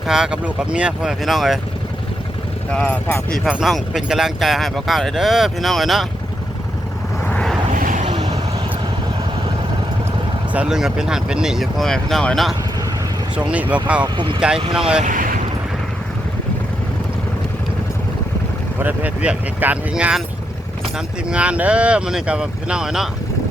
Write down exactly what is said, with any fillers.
คากับลูกกับเมียพ่อแม่พี่น้องเอ้ยก็ฝากพี่ฝากน้องเป็นกำลังใจให้บ่าวก้าวเลยเด้อพี่น้องเอ้ยเนาะสาวเรื่องก็เป็นหันเป็นหนีอยู่พ่อแม่พี่น้องเอ้ยเนาะช่วงนี้บ่าวก้าวก็ภูมิใจพี่น้องเอ้ยบ่ได้ไปเฮ็ดเวียกเหตุการณ์เฮ็ดงานนำทีมงานเด้อมื้อนี้ก็พี่น้องเอ้ยเนาะ